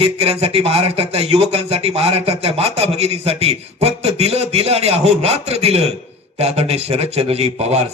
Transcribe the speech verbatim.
शेतकऱ्यांसाठी, महाराष्ट्रातल्या युवकांसाठी, महाराष्ट्रातल्या माता भगिनींसाठी फक्त दिलं दिलं आणि अहोरात्र दिलं त्या आदरणीय शरदचंद्रजी पवार